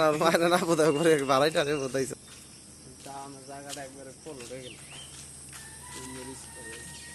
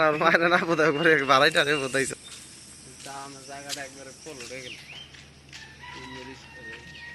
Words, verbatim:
মাইনা না বোধ করে ভাড়াইটা রে বোধাইছে আমার জায়গাটা একবারে ফল উঠে গেল।